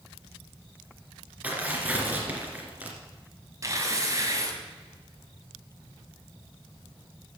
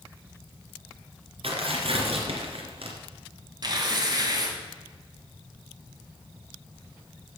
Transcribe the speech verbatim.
(no speech)